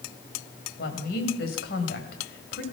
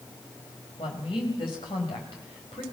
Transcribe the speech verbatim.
Bluntly, this conduct